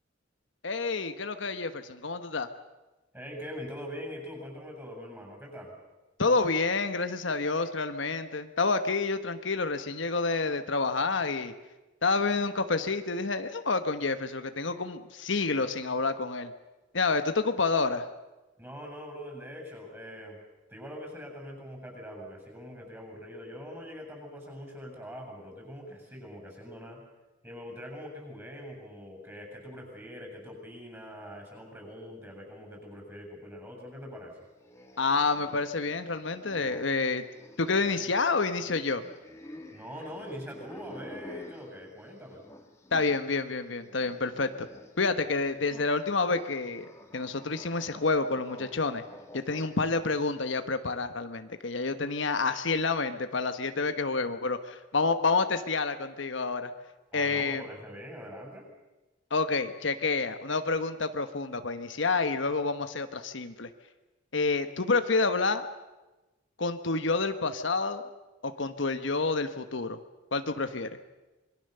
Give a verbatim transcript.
Hey, ¿qué es lo que es Jefferson? ¿Cómo tú estás? Hey, Kevin, ¿todo bien? ¿Y tú? Cuéntame todo, mi hermano. ¿Qué tal? Todo bien, gracias a Dios, realmente. Estaba aquí yo tranquilo, recién llego de, de trabajar y estaba bebiendo un cafecito y dije, déjame hablar con Jefferson, que tengo como siglos sin hablar con él. Ya ves, ¿tú estás ocupado ahora? No, no, brother, de hecho, eh, te iba a lo que sería también como que a tirar, porque así como que estoy aburrido. Yo no llegué tampoco a hacer mucho del trabajo, pero estoy como que sí, como que haciendo nada. Y me gustaría como que juguemos, como que qué tú prefieres, qué te opinas, eso no pregunte, a ver como que tú prefieres, qué opina el otro, ¿qué te parece? Ah, me parece bien, realmente. Eh, ¿tú quieres iniciar o inicio yo? No, no, inicia tú, a ver, qué es lo que, cuéntame. Está bien, bien, bien, bien, está bien, perfecto. Fíjate que de- desde la última vez que, que nosotros hicimos ese juego con los muchachones, yo tenía un par de preguntas ya preparadas realmente, que ya yo tenía así en la mente para la siguiente vez que juguemos, pero vamos, vamos a testearla contigo ahora. Ah, no, me Eh, parece bien, adelante. ok, chequea, una pregunta profunda para iniciar y luego vamos a hacer otra simple. Eh, ¿tú prefieres hablar con tu yo del pasado o con tu el yo del futuro? ¿Cuál tú prefieres?